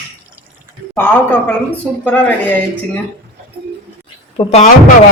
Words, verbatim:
பாவக்காய் குழம்பு சூப்பராக ரெடி ஆயிடுச்சுங்க. இப்போ பாவக்காய்